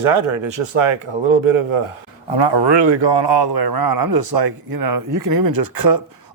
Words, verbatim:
exaggerate. It's just like a little bit of a, I'm not really going all the way around. I'm just like, you know, you can even just cut